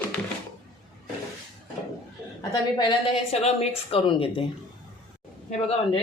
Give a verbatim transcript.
आता मी पहिल्यांदा हे सगळं मिक्स करून घेते. हे बघा म्हणजे